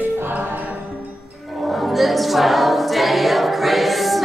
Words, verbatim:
On the twelfth day of Christmas.